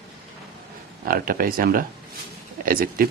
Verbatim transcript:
আরেকটা পাইছি আমরা অ্যাডজেক্টিভ